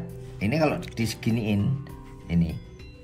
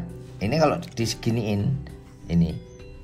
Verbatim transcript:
Ini kalau diseginiin ini